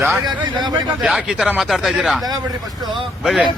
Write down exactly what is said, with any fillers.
ಯಾಕೆ ಈ ತರ ಮಾತಾಡ್ತಾ ಇದ್ದೀರಾ?